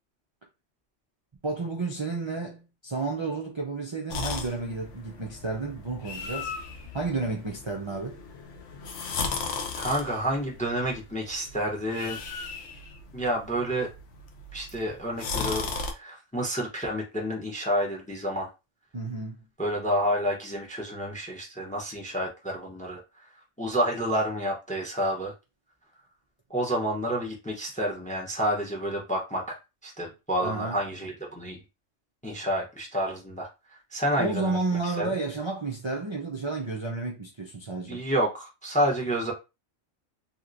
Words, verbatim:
Batu, bugün seninle zamanda yolculuk yapabilseydin hangi döneme gide- gitmek isterdin? Bunu konuşacağız. Hangi döneme gitmek isterdin abi? Kanka hangi döneme gitmek isterdim? Ya böyle işte örnek veriyorum Mısır piramitlerinin inşa edildiği zaman Hı hı. böyle daha hala gizemi çözülmemiş ya işte nasıl inşa ettiler bunları? Uzaylılar mı yaptı hesabı? O zamanlara bir gitmek isterdim yani sadece böyle bakmak işte bu adamlar Aha. hangi şekilde bunu inşa etmiş tarzında. Sen O hangi döneme gitmek zamanlarda isterdin? yaşamak mı isterdin yoksa dışarıdan gözlemlemek mi istiyorsun sadece? Yok sadece gözle